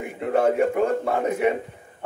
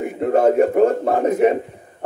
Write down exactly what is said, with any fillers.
Vishnuraj यथोत मानसेन